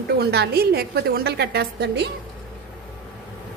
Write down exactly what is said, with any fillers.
ఉండాలి, లేకపోతే ఉండలు కట్టేస్తుంది.